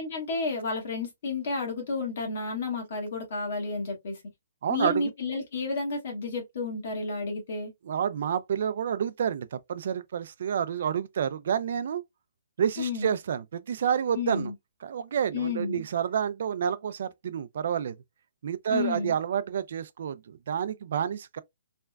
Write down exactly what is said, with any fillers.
ఏంటంటే వాళ్ళ ఫ్రెండ్స్ తింటే అడుగుతూ ఉంటారు. నాన్న మాకు అది కూడా కావాలి అని చెప్పేసి. అవును. మీరు మీ అడుగు పిల్లలకి ఏ విధంగా సర్ది చెప్తూ ఉంటారు ఇలా అడిగితే? వాడు మా పిల్లలు కూడా అడుగుతారండి. తప్పనిసరి పరిస్థితిగా అరు అడుగుతారు. గానీ నేను రెసిస్ట్ హ్మ్. చేస్తాను. ప్రతిసారి హ్మ్. వద్దనను. క ఓకే. నువ్వు హ్మ్. నీకు సరదా అంటే ఒక నెలకోసారి తిను పర్వాలేదు. మిగతా హ్మ్. అది అలవాటుగా చేసుకోవద్దు. దానికి బానిస క